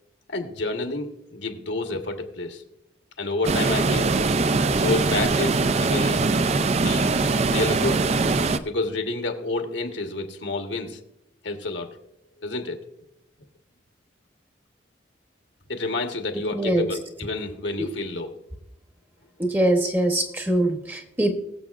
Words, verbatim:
And journaling give those effort a place. And over time, I think those bad days will feel real good because reading the old entries with small wins helps a lot, doesn't it? It reminds you that you are capable Yes. even when you feel low. Yes, yes, true. People